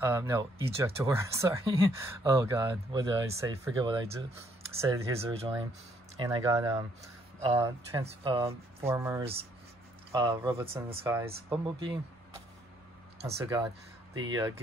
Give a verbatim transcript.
um, no, ejector, sorry. Oh God, what did I say? Forget what I did, said his original name. And I got um, uh, Transformers, uh, Robots in Disguise, Bumblebee. Also got the uh,